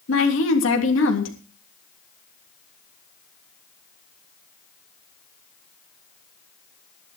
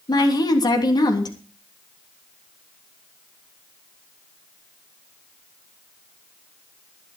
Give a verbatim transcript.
My hands are benumbed.